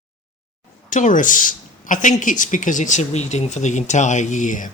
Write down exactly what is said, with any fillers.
Taurus, I think it's because it's a reading for the entire year.